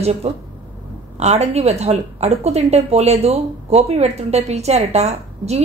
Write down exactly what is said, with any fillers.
చెప్పు. ఆడంగి వెధవలు. అడుక్కు తింటే పోలేదు, గోపి పెడుతుంటే పిలిచారట. జీవి